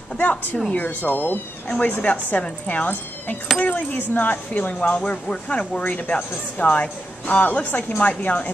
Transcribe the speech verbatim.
about two years old and weighs about seven pounds. And clearly he's not feeling well. We're, we're kind of worried about this guy. Uh, it looks like he might be on